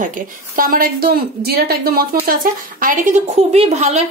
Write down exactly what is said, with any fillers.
থাকে। তো আমার একদম জিরাটা একদম মচমচে আছে, আর এটা কিন্তু খুবই ভালো